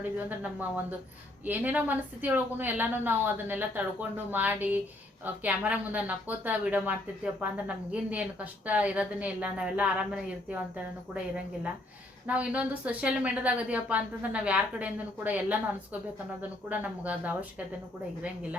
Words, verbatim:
ಮಾಡಿದ್ವಿ ಅಂದ್ರೆ ನಮ್ಮ ಒಂದು ಏನೇನೋ ಮನಸ್ಥಿತಿ ಒಳಗೂ ಎಲ್ಲನೂ ನಾವು ಅದನ್ನೆಲ್ಲ ತಡ್ಕೊಂಡು ಮಾಡಿ ಕ್ಯಾಮರಾ ಮುಂದೆ ನಕ್ಕೋತಾ ವಿಡಿಯೋ ಮಾಡ್ತಿರ್ತೀವಪ್ಪ ಅಂದ್ರೆ ನಮಗಿಂದ ಏನು ಕಷ್ಟ ಇರೋದನ್ನೇ ಇಲ್ಲ, ನಾವೆಲ್ಲ ಆರಾಮನೇ ಇರ್ತೀವಿ ಅಂತನೂ ಕೂಡ ಇರೋಂಗಿಲ್ಲ. ನಾವು ಇನ್ನೊಂದು ಸೋಷಿಯಲ್ ಮೀಡಿಯಾದಾಗ ಅದೀವಪ್ಪ ಅಂತಂದ್ರೆ ನಾವು ಯಾರ ಕಡೆಯಿಂದನೂ ಕೂಡ ಎಲ್ಲನೂ ಅನ್ಸ್ಕೋಬೇಕು ಅನ್ನೋದನ್ನು ಕೂಡ ನಮ್ಗೆ ಅದು ಅವಶ್ಯಕತೆನೂ ಕೂಡ ಇರೋಂಗಿಲ್ಲ.